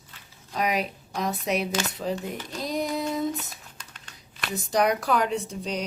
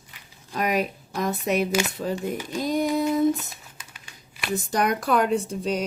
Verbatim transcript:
Alright, I'll save this for the end. The star card is the very